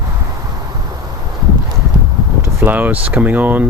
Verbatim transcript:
Flowers coming on.